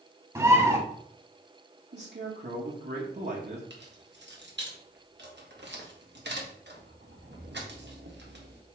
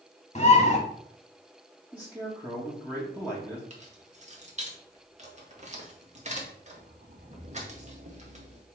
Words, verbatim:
The Scarecrow, with great politeness,